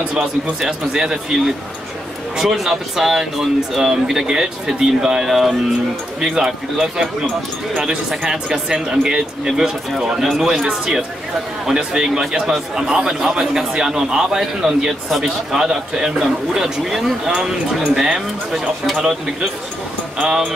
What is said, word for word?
und sowas. Und ich musste erstmal sehr, sehr viel Schulden abbezahlen und ähm, wieder Geld verdienen, weil, ähm, wie gesagt, wie du sagst, dadurch ist ja kein einziger Cent an Geld erwirtschaftet worden, ne? Nur investiert. Und deswegen war ich erstmal am Arbeiten, am Arbeiten, das ganze Jahr nur am Arbeiten. Und jetzt habe ich gerade aktuell mit meinem Bruder Julian, ähm, Julian Bam, vielleicht auch ein paar Leuten Begriff, ähm,